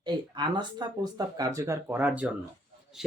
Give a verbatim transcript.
এই আনাস্থা প্রস্তাব কার্যকর করার জন্য